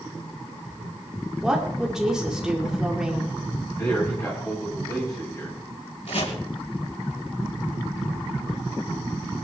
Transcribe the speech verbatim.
What would Jesus do with Lorraine? There, he got hold of the lay figure.